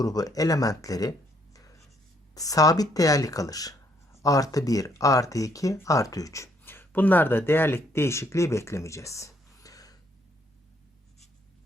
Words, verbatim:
grubu elementleri sabit değerli kalır. Artı bir, artı iki, artı üç. Bunlarda değerlik değişikliği beklemeyeceğiz.